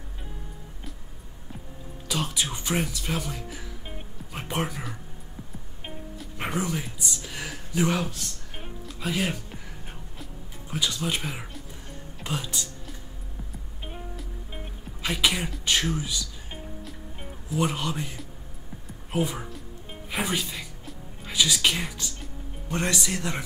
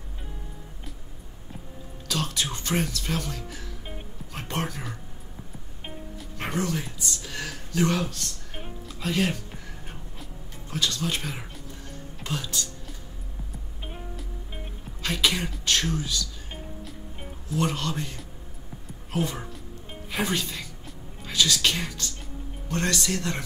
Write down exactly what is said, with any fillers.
talk to friends, family, my partner, my roommates, new house, again, which is much better, but I can't choose one hobby over everything. I just can't. When I say that, I'm